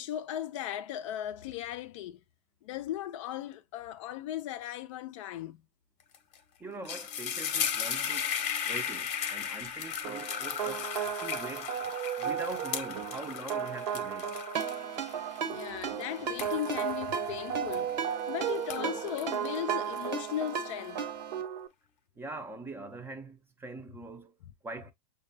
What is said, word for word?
show us that uh, clarity does not all, uh, always arrive on time. You know what? Patience is learned through waiting, and unfinished work puts us to wait without knowing how long we have to wait. Yeah, that waiting can be painful, but it also builds emotional strength. Yeah, on the other hand, strength grows quite